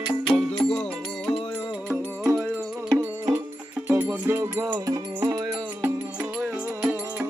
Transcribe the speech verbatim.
বন্ধু গো ও বন্ধু গো